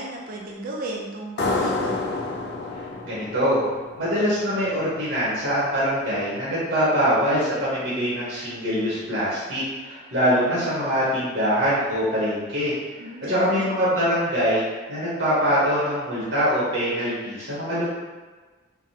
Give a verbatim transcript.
na pwedeng gawin tungkol dito? Ganito, madalas na may ordinansa ang barangay na nagbabawal sa pamimigay ng single-use plastic, lalo na sa mga tindahan o palengke. At saka may mga barangay na nagpapataw ng multa o penalty sa mga